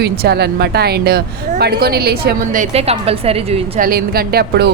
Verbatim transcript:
చూపించాలన్నమాట. And పడుకొని లేచే ముందు అయితే కంపల్సరీ చూపించాలి, ఎందుకంటే అప్పుడు